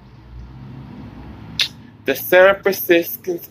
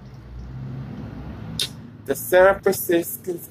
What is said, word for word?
The San Franciscans